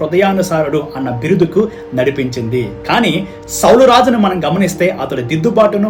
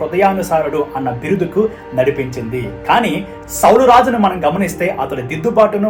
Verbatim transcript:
హృదయానుసారుడు అన్న బిరుదుకు నడిపించింది. కానీ సౌలు రాజును మనం గమనిస్తే అతడు దిద్దుబాటును